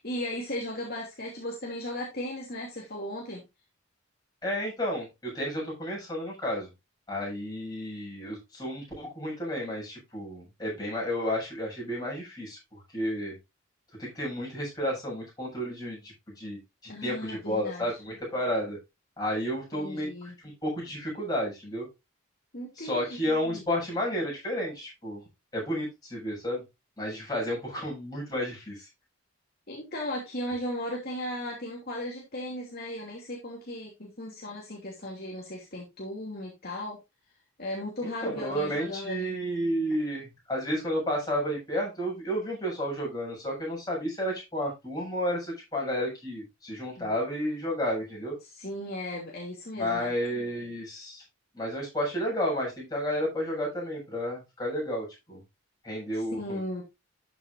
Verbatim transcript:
E aí você joga basquete, você também joga tênis, né? Que você falou ontem. É, então, o tênis eu tô começando no caso. Aí eu sou um pouco ruim também, mas tipo, é bem, ma- eu acho, eu achei bem mais difícil, porque tu tem que ter muita respiração, muito controle de tipo de, de tempo de Ah, bola, sabe? verdade. Muita parada. Aí eu tô meio Entendi. que um pouco de dificuldade, entendeu? Só que é um Entendi. esporte maneiro, é diferente, tipo, é bonito de se ver, sabe? Mas de fazer é um pouco muito mais difícil. Então, aqui onde eu moro tem a tem um quadro de tênis, né? E eu nem sei como que, que funciona assim, questão de não sei se tem turma e tal. É muito raro Então, ver alguém jogando ali. provavelmente, às vezes quando eu passava aí perto, eu, eu vi um pessoal jogando, só que eu não sabia se era tipo uma turma ou era só tipo uma galera que se juntava e jogava, entendeu? Sim, é, é isso mesmo. É. Mas, mas é um esporte legal, mas tem que ter uma galera pra jogar também, pra ficar legal, tipo, render o, Sim.